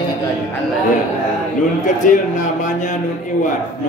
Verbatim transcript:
Nun kecil namanya nun iwad.